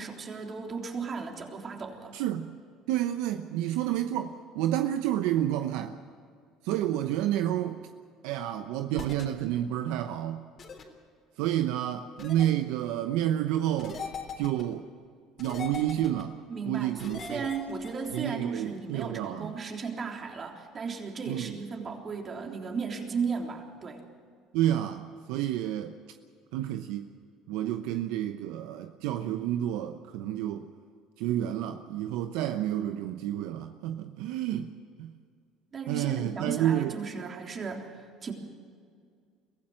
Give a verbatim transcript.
手心儿都都出汗了，脚都发抖了。是，对对对，你说的没错，我当时就是这种状态，所以我觉得那时候，哎呀，我表现的肯定不是太好，所以呢，那个面试之后就杳无音讯了。明白。虽然我觉得，虽然就是你没有成功，石沉大海了，但是这也是一份宝贵的那个面试经验吧？对。对呀、啊，所以很可惜，我就跟这个教学工作可能就绝缘了，以后再也没有这种机会了。但是现在想起来，就是还是挺。